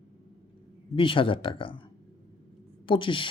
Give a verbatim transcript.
বিশ হাজার টাকা, পঁচিশ